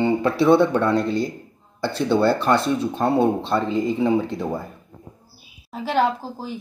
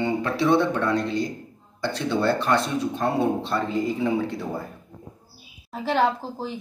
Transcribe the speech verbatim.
प्रतिरोधक बढ़ाने के लिए अच्छी दवा है। खांसी जुकाम और बुखार के लिए एक नंबर की दवा है। अगर आपको कोई